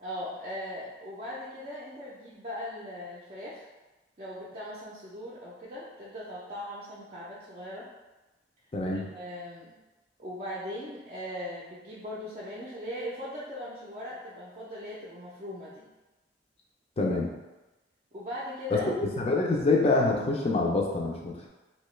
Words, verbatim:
اه آه، وبعد كده انت بتجيب بقى ال- الفراخ. لو جبتها مثلا صدور او كده تبدأ تقطعها مثلا مكعبات صغيرة. تمام. آم، وبعدين آه، بتجيب برضو سبانخ، اللي هي يفضل تبقى مش الورق، تبقى يفضل اللي هي تبقى مفرومة دي. تمام. وبعد بس كده السبانخ ازاي بقى هتخش مع الباستا؟ انا مش متخيل.